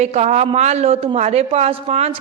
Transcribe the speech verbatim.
कहा, मान लो तुम्हारे पास पाँच